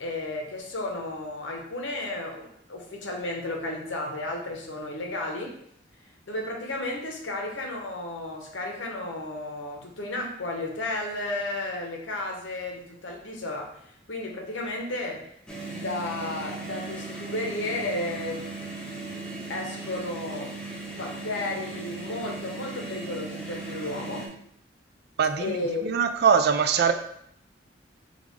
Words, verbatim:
eh, che sono alcune ufficialmente localizzate, altre sono illegali, dove praticamente scaricano, scaricano tutto in acqua, gli hotel, le case di tutta l'isola. Quindi praticamente da, da queste tuberie escono batteri molto molto pericolosi per l'uomo. Ma dimmi, dimmi E una cosa, ma sar-